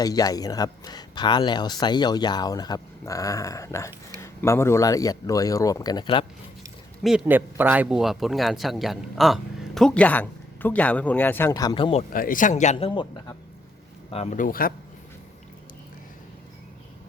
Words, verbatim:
ใหญ่ๆนะครับพ้าแล้วไซส์ยาวๆนะครับนะนะมามาดูรายละเอียดโดยรวมกันนะครับมีดเหน็บปลายบัวผลงานช่างยันอ๋อทุกอย่างทุกอย่างเป็นผลงานช่างทำทั้งหมดไอ้ช่างยันทั้งหมดนะครับมามาดูครับ